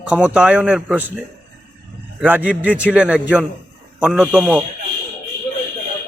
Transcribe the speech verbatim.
ক্ষমতায়নের প্রশ্নে রাজীবজি ছিলেন একজন অন্যতম